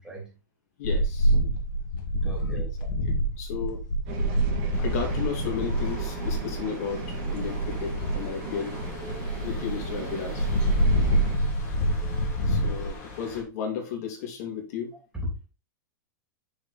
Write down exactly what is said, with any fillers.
right? Yes, Okay. exactly. So I got to know so many things discussing about Indian cricket and I P L with you, mister Abhiraj. So it was a wonderful discussion with you.